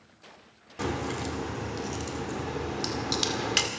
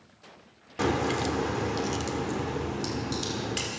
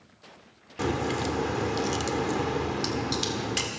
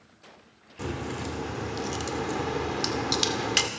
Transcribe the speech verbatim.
(no speech)